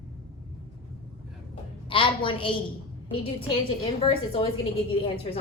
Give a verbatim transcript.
Add one eighty. When you do tangent inverse, it's always going to give you answers on